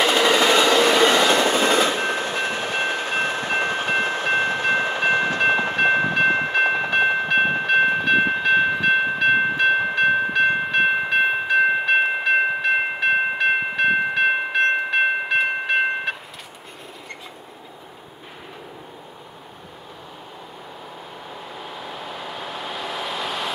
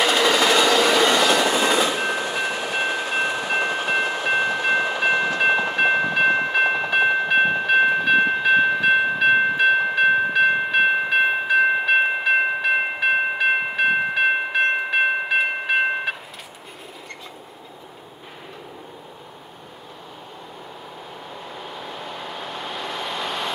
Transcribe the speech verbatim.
(no speech)